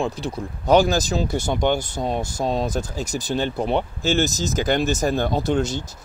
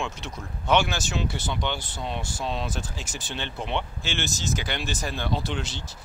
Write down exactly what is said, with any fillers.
Plutôt cool. Rogue Nation que sympa sans, sans être exceptionnel pour moi. Et le six qui a quand même des scènes anthologiques.